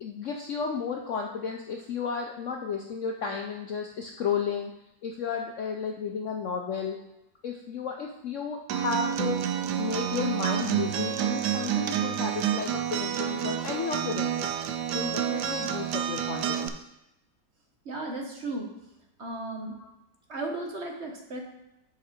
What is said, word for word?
it gives you a more confidence if you are not wasting your time in just scrolling, if you are uh, like reading a novel, if you are if you have to make your mind busy in something good habits like a painting or any of your interests, will definitely boost up your confidence. Yeah, that's true. Um, I would also like to express